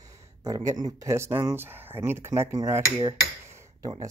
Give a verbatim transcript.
But I'm getting new pistons. I need the connecting rod here. Don't